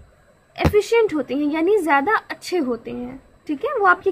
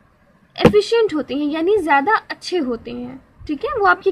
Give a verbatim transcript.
Efficient होते हैं, यानी ज़्यादा अच्छे होते हैं। ठीक है, वो आपकी